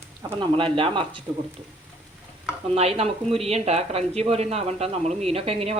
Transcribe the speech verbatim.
അപ്പം നമ്മളെല്ലാം മറിച്ചിട്ട് കൊടുത്തു. നന്നായി നമുക്ക് മുരിയണ്ട, ക്രഞ്ചി പോലെ ഒന്നും ആവണ്ട. നമ്മൾ മീനൊക്കെ എങ്ങനെയാണ്